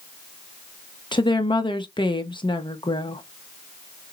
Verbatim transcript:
To their mothers babes never grow.